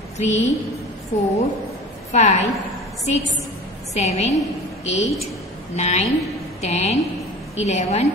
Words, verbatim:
three, four, five, six, seven, eight, nine, ten, eleven,